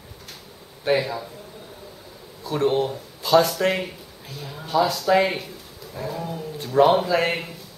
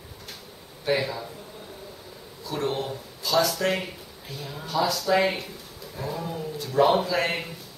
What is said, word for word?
เต้ครับคูดูโอพอสเต้พอสเต้จะร้องเพลง